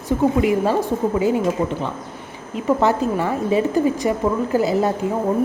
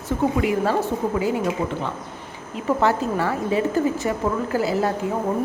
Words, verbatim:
சுக்கு பொடி இருந்தாலும் சுக்கு பொடியை நீங்கள் போட்டுக்கலாம். இப்போ பார்த்திங்கன்னா இந்த எடுத்து வச்ச பொருட்கள் எல்லாத்தையும் ஒன்று